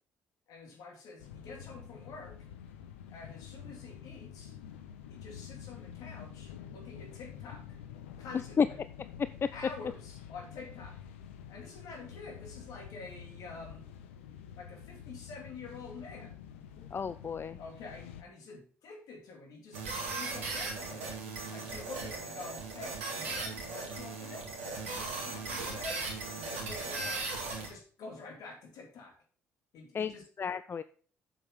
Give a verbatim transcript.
And his wife says, he gets home from work, and as soon as he eats, he just sits on the couch looking at TikTok constantly. Hours on TikTok. And this is not a kid. This is like a um, like a fifty-seven-year-old man. Oh, boy. Okay? And he's addicted to it. He just... And she looked at him and goes, hey, just goes right back to TikTok. He, he exactly. Just,